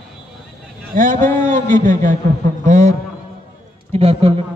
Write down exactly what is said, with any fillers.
এবং এই জায়গায় খুব সুন্দর